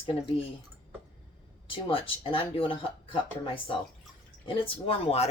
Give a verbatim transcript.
it's going to be too much. And I'm doing a cup for myself. And it's warm water.